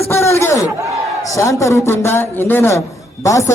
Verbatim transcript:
ಶಾಂತ ರೀತಿಯಿಂದ ಇನ್ನೇನು ಬಾಸ್